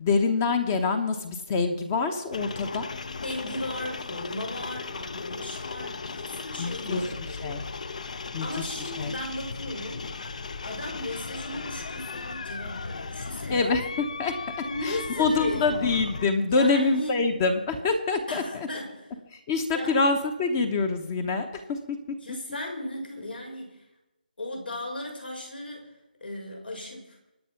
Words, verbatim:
derinden gelen nasıl bir sevgi varsa ortada. Sevgi var, koruma var, anlayış var, bir sürü şey. Müthiş bir şey. Müthiş bir şey. Ben bakıyorum. Adam mesajını düşünüyor, cevap veriyor. Evet. Modumda değildim. Dönemimdeydim. İşte prensese geliyoruz yine. Ya sen ne kadar yani o dağları taşları e, aşıp